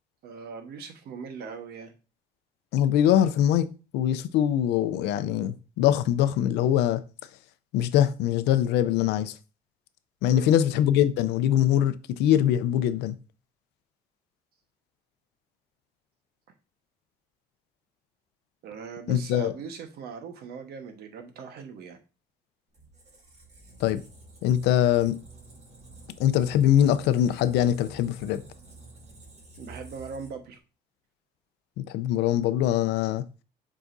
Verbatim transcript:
آه، أبو يوسف ممل أوي يعني. هو بيجهر في المايك وصوته يعني ضخم ضخم، اللي هو مش ده مش ده الراب اللي انا عايزه. مع ان في ناس بتحبه جدا وليه جمهور كتير بيحبوه جدا. آه، بس انت أبو يوسف معروف إن هو جامد، الراب بتاعه حلو يعني. طيب، انت انت بتحب مين اكتر حد يعني انت بتحبه في الراب؟ بحب مروان بابلو. بتحب مروان بابلو؟ انا